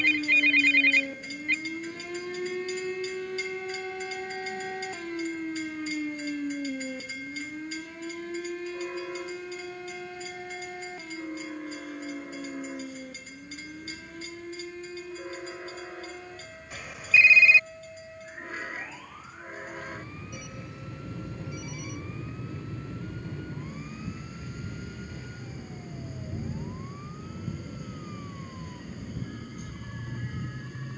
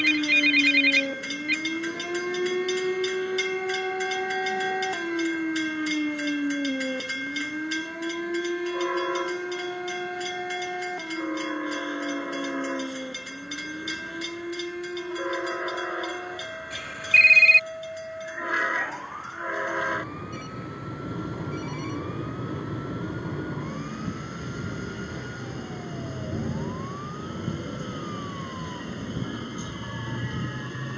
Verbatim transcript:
(no speech)